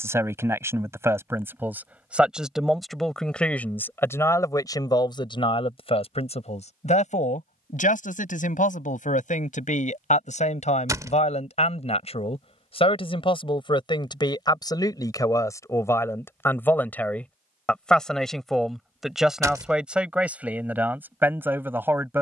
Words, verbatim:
necessary connection with the first principles, such as demonstrable conclusions, a denial of which involves a denial of the first principles. Therefore, just as it is impossible for a thing to be at the same time violent and natural, so it is impossible for a thing to be absolutely coerced or violent and voluntary. That fascinating form that just now swayed so gracefully in the dance bends over the horrid